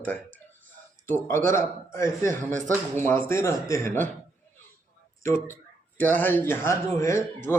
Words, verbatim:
है। तो अगर आप ऐसे हमेशा घुमाते रहते हैं ना, तो क्या है, यहाँ जो है जो